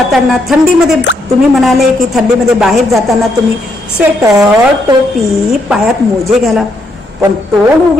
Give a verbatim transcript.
जाताना थंडीमध्ये तुम्ही म्हणाले की थंडीमध्ये बाहेर जाताना तुम्ही स्वेटर, टोपी, पायात मोजे घाला, पण तोंड